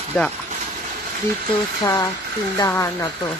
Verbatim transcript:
isda dito sa tindahan na to.